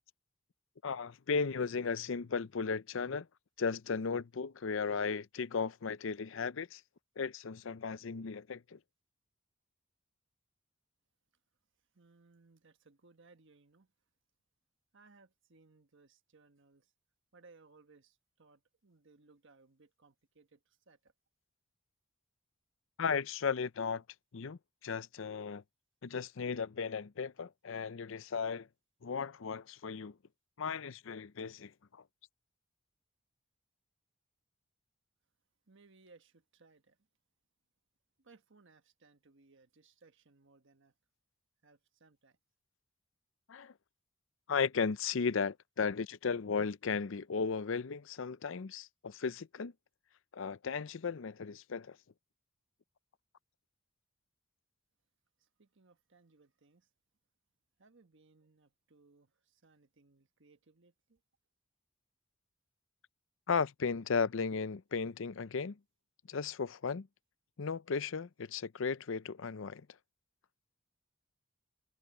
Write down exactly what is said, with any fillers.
I've been using a simple bullet journal, just a notebook where I tick off my daily habits. It's uh, surprisingly effective. Hmm, that's a good idea, you know. I have seen those journals, but I always thought they looked a bit complicated to set up. Ah, it's really not you. Just uh, you just need a pen and paper, and you decide what works for you. Mine is very basic. Maybe I should try that. My phone apps tend to be a distraction more than a help sometimes. I can see that the digital world can be overwhelming sometimes. A physical, uh, tangible method is better. Speaking of tangible things, have you been up to anything creative lately? I've been dabbling in painting again, just for fun. No pressure, it's a great way to unwind.